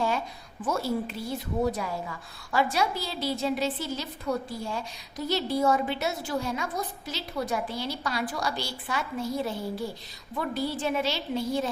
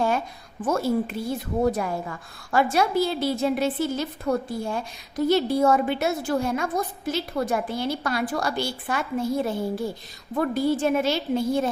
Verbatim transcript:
है वो इंक्रीज़ हो जाएगा। और जब ये डिजेनरेसी लिफ्ट होती है तो ये डी ऑर्बिटल्स जो है ना वो स्प्लिट हो जाते हैं, यानी पांचों अब एक साथ नहीं रहेंगे, वो डीजेनरेट नहीं रह